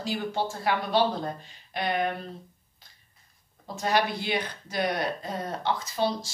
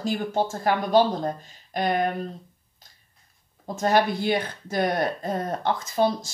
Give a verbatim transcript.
het nieuwe pad te gaan bewandelen. Um, want we hebben hier de uh, acht van